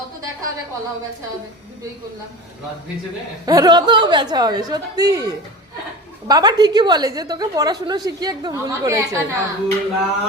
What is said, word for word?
কত দেখা হবে, কলাও বেচা হবে, দুটোই করলাম। রথ বেচে দে, রথও বেচা হবে সত্যি। বাবা ঠিকই বলে যে তোকে পড়াশোনা শিখিয়ে একদম ভুল করেছে।